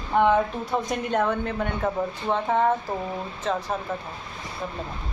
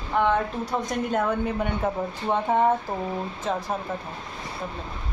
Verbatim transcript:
Two thousand eleven में मनन का birth हुआ था, तो चार साल का था तब लगा।